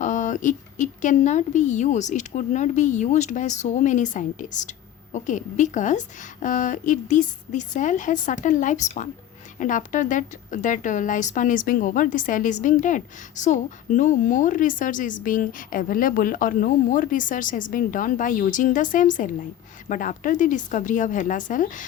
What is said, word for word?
uh, it it cannot be used, it could not be used by so many scientists. Okay, because uh, it this the cell has certain lifespan, and after that that uh, lifespan is being over, the cell is being dead. So no more research is being available, or no more research has been done by using the same cell line. But after the discovery of HeLa cell,